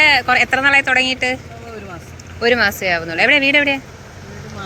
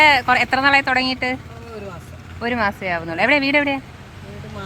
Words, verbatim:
എത്ര നാളായി തുടങ്ങിയിട്ട്? ഒരു മാസമേ ആവുന്നുള്ളൂ. എവിടെയാ വീട്? എവിടെയാ?